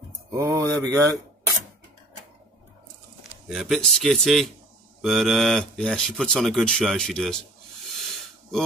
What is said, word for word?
Oh, there we go. Yeah, a bit skitty, but uh, yeah, she puts on a good show, she does.